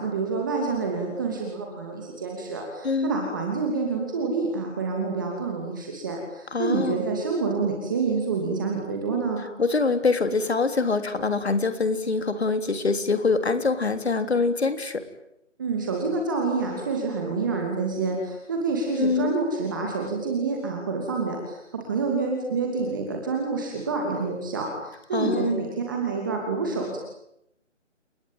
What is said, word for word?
就比如说外向的人更适合和朋友一起坚持，那把环境变成助力啊，会让目标更容易实现。那你觉得在生活中哪些因素影响你最多呢？我最容易被手机消息和吵闹的环境分心，和朋友一起学习会有安静环境啊，更容易坚持。嗯，手机的噪音啊，确实很容易让人分心。那可以试试专注时把手机静音啊，或者放远，和朋友约约定那个专注时段儿也很有效。那你觉得哦，每天安排一段儿无手机